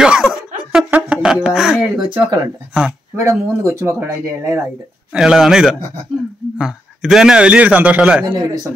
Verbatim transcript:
എനിക്ക് പതിനേഴ് കൊച്ചുമക്കളുണ്ട്. ഇവിടെ മൂന്ന് കൊച്ചുമക്കളുണ്ട്. അതിന്റെ ഇളയതാ ഇത്. ഇളയതാണ് ഇത്. ഇത് തന്നെ വലിയൊരു സന്തോഷം അല്ലേ?